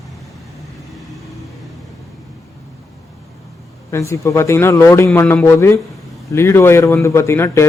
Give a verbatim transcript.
friends இப்போ பார்த்தீங்கன்னா loading பண்ணும்போது லீடு ஒயர் வந்து பார்த்தீங்கன்னா